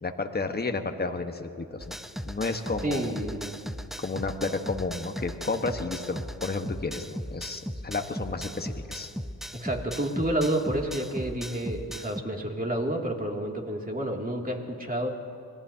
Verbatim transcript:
la parte de arriba y la parte de abajo tiene circuitos. No es como, sí. como una placa común, ¿no? Que compras y listo, por ejemplo, tú quieres, ¿no? Es, las laptops son más específicas. Exacto, tu, tuve la duda por eso, ya que dije, sabes, me surgió la duda, pero por el momento pensé, bueno, nunca he escuchado